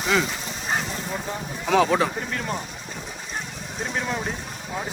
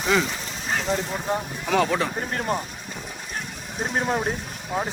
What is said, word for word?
ம் ஆமாம் போட்டோம். திரும்பிடுமா திரும்பிடுமா இப்படி மாடு